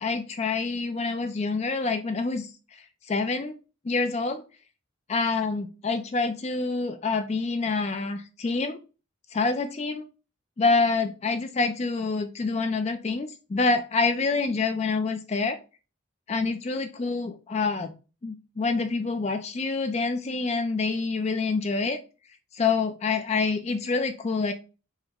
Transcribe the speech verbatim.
I try when I was younger, like when I was seven years old. Um, I tried to uh, be in a team, salsa team, but I decided to to do another things. But I really enjoyed when I was there, and it's really cool uh, when the people watch you dancing and they really enjoy it. So I, I, it's really cool.